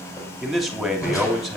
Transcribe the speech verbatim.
In this way, they always